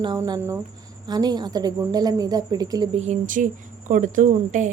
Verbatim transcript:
నన్ను అని అతడి గుండెల మీద పిడికిలి బిగించి కొడుతూ ఉంటే